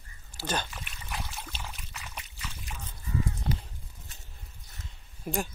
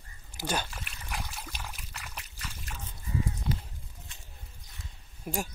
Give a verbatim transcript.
जा दे